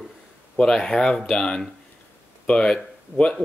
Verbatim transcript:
what I have done, but what